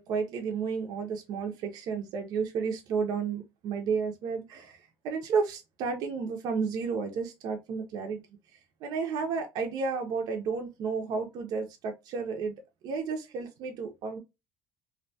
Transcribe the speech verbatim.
quietly removing all the small frictions that usually slow down my day as well. And instead of starting from zero, I just start from the clarity. When I have an idea about I don't know how to just structure it, A I just helps me to